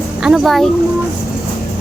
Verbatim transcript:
Ano ba?